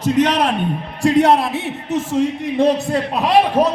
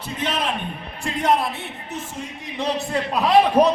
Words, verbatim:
चिड़िया रानी, चिड़िया रानी तू सुई की नोक से पहाड़ खोद